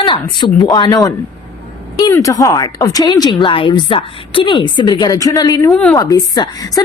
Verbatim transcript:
ng Sugbuanon. In the heart of changing lives, kini si Brigada Junalyn Humwabis sa